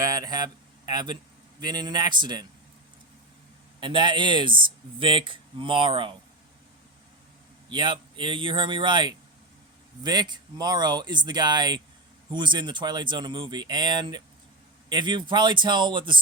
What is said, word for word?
that have haven't been in an accident, and that is Vic Morrow. Yep, you heard me right. Vic Morrow is the guy who was in the Twilight Zone movie, and if you probably tell what the